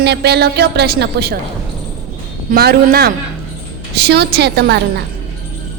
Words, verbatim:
ને પહેલો કયો પ્રશ્ન પૂછો? મારું નામ. શું છે તમારું નામ?